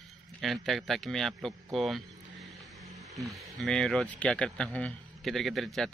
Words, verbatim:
and तक, ताकि मैं आप लोग को मैं रोज़ क्या करता हूँ, किधर किधर जाता